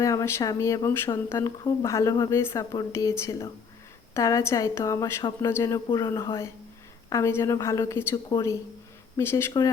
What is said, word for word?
আমার স্বামী এবং সন্তান খুব ভালোভাবে সাপোর্ট দিয়েছিল। তারা চাইতো আমার স্বপ্ন যেন পূরণ হয়, আমি যেন ভালো কিছু করি। বিশেষ করে